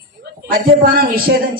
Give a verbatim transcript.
మద్యపాన నిషేధం